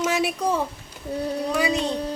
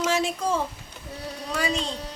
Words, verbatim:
money ko. Money.